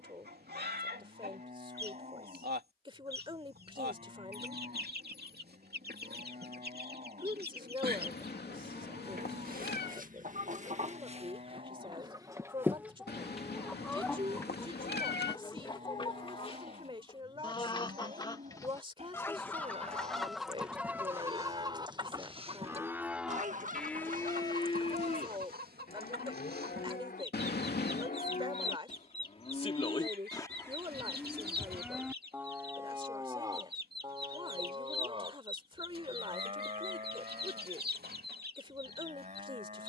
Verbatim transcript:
Tall, the faint, sweet voice. Ah. If you will only please ah. to find them. Prudence is nowhere, said Prudence. Not you, she says, for a month to come. Did you, did you not receive from your first information a large supply? You are scarcely strong enough, I'm afraid, your lady, said and you've got and big. Don't spare my life. Xin lỗi. Lady, your life seems valuable. But as you are saying it, why, you would not have us throw you alive into the plague pit, would you? If you will only please to